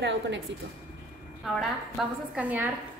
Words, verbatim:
con éxito. Ahora vamos a escanear